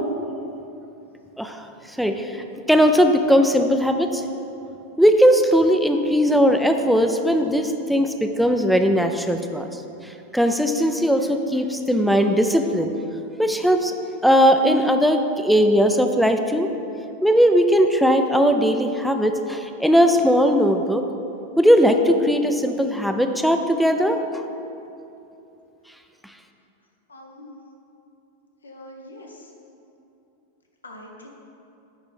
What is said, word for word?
sorry, can also become simple habits. We can slowly increase our efforts when these things becomes very natural to us. Consistency also keeps the mind disciplined, which helps uh, in other areas of life too. Maybe we can track our daily habits in a small notebook. Would you like to create a simple habit chart together? Um, uh, yes, I do.